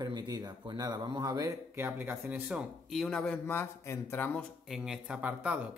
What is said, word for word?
permitidas. Pues nada, vamos a ver qué aplicaciones son y una vez más entramos en este apartado